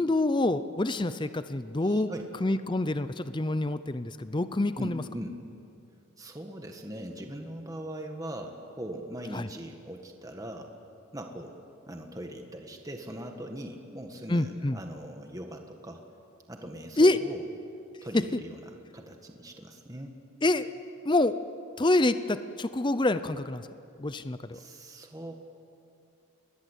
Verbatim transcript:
運動をご自身の生活にどう組み込んでいるのかちょっと疑問に思ってるんですけど、どう組み込んでますか？うんうん。そうですね。自分の場合は、こう、毎はい。日起きたら、まあ、こう、あの、トイレ行ったりして、その後に、もうすうんうぐ、あん。の、ヨガとか、あと瞑想えを取り入れるような形にしてますね。え、もうトイレ行った直後ぐらいの感覚なんですか？ご自身の中では。そう